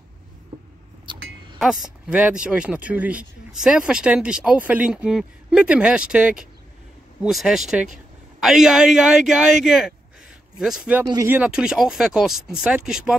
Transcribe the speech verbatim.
Das werde ich euch natürlich selbstverständlich auch verlinken mit dem Hashtag. Wo ist Hashtag? Eige, Eige, Eige, Eige. Das werden wir hier natürlich auch verkosten. Seid gespannt.